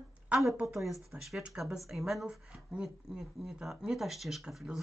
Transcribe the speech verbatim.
ale po to jest ta świeczka bez amenów, nie, nie, nie, ta, nie ta ścieżka filozoficzna.